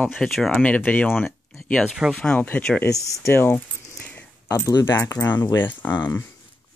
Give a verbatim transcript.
picture, I made a video on it. Yeah, his profile picture is still a blue background with, um,